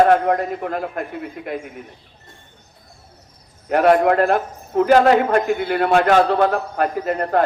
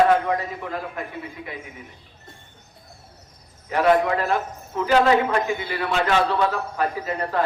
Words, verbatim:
राजवाड्याने कोणाला फाशी बिशी काही दिली नाही. या राजवाड्याला कुणालाही फाशी दिली नाही. माझ्या आजोबाला फाशी देण्याचा